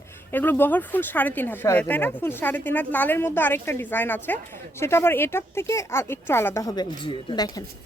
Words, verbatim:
এগুলো বহর ফুল সাড়ে তিন হাত তাই না? ফুল সাড়ে তিন হাত। লালের মধ্যে আরেকটা ডিজাইন আছে, সেটা আবার এটার থেকে একটু আলাদা হবে। দেখেন